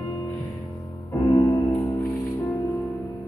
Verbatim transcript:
(no speech)